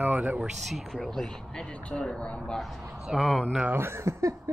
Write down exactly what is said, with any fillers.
Oh, that we're secretly. I just told her we're unboxing. So. Oh no.